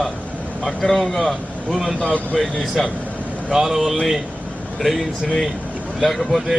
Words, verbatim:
అక్రమంగా భూమి అంతా ఆక్యుపై చేశారు. కాలువల్ని, డ్రైన్స్ ని, లేకపోతే